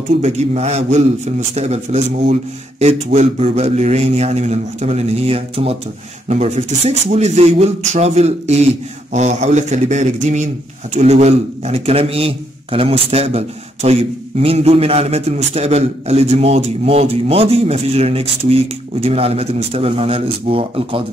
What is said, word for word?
طول بجيب معاه will في المستقبل فلازم اقول it will probably rain يعني من المحتمل ان هي تمطر. نمبر خمسة وخمسين بيقول لي they will travel ايه؟ اه هقول لك خلي بالك دي مين؟ هتقول لي will يعني الكلام ايه؟ كلام مستقبل. طيب مين دول من علامات المستقبل؟ قال لي دي ماضي، ماضي ماضي مفيش غير next week ودي من علامات المستقبل معناها الاسبوع القادم.